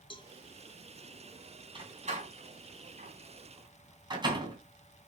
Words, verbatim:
(no speech)